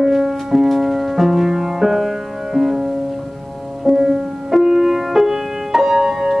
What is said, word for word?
(no speech)